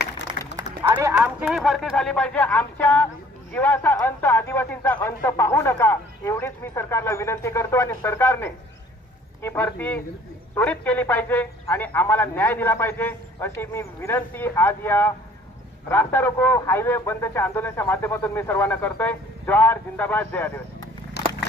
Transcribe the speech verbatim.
आणि आमचीही भरती झाली पाहिजे. आमच्या जीवाचा अंत, आदिवासींचा अंत पाहू नका एवढीच मी सरकारला विनंती करतो. आणि सरकारने ही भरती त्वरित केली पाहिजे आणि आम्हाला न्याय दिला पाहिजे अशी मी विनंती आज या रास्ता रोको हायवे बंदच्या आंदोलनाच्या माध्यमातून मी सर्वांना करतोय. जवाहर, जिंदाबाद, जय आदिवासी.